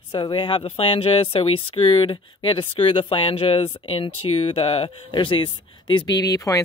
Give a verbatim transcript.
So we have the flanges, so we screwed, we had to screw the flanges into the, there's these, these B B points